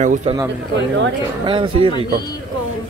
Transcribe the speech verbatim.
Me gusta, no, a mí, a mí mucho. Bueno, sí, rico.